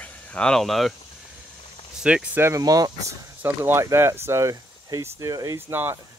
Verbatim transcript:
I don't know, six, seven months, something like that. So he's still, he's not